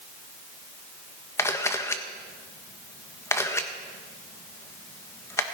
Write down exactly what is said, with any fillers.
(no speech)